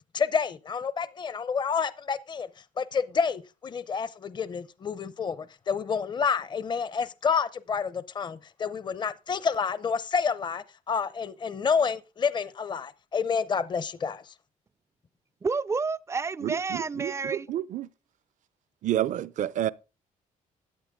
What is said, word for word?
Today, I don't know back then, I don't know what all happened back then, but today we need to ask for forgiveness moving forward, that we won't lie. Amen. Ask God to bridle the tongue, that we will not think a lie nor say a lie, uh, and, and knowing, living a lie. Amen. God bless you guys. Whoop, whoop. Amen, Mary. Yeah, I like to add.